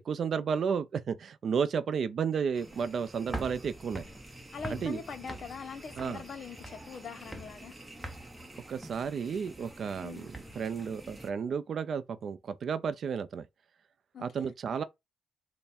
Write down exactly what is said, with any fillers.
ఎక్కువ సందర్భాల్లో నో చెప్పడం ఇబ్బంది పడ్డ సందర్భాలైతే ఎక్కువున్నాయి. అలా అంటే ఇబ్బంది పడ్డావు కదా! అలాంటి ఆ! సందర్భాలేంటి చెప్పు ఉదాహరణలాగా? ఒకసారి ఒక ఫ్రెండ్ ఫ్రెండ్ కూడా కాదు పాపం కొత్తగా పరిచయమైన అతనే. ఓకే. అతను చాలా